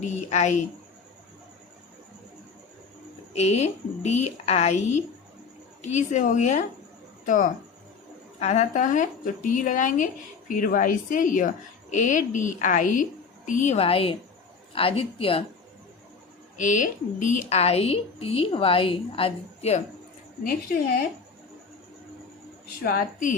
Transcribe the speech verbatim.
D I A D I T से हो गया तो आधा त है तो टी लगाएंगे, फिर वाई से य A D I T Y Aditya A D I T Y Aditya. Next है स्वाति